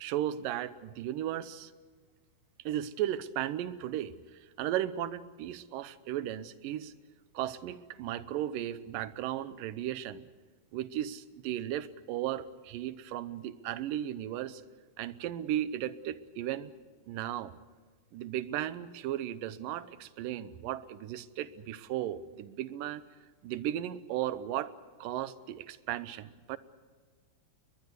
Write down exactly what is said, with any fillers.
shows that the universe is still expanding today. Another important piece of evidence is cosmic microwave background radiation, which is the leftover heat from the early universe and can be detected even now. The Big Bang theory does not explain what existed before the Big Bang, the beginning, or what caused the expansion, but